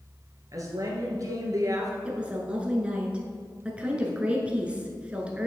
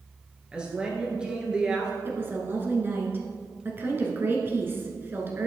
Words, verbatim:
As Lanyon gained the af- It was a lovely night. A kind of gray peace filled